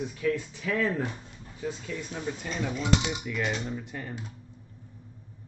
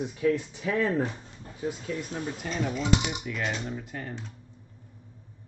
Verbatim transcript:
This is case ten. Just case number ten of one fifty, guys. Number ten.